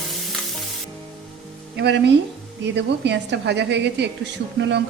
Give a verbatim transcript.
এবার আমি দিয়ে দেবো, পেঁয়াজটা ভাজা হয়ে গেছে, একটু শুকনো লঙ্কা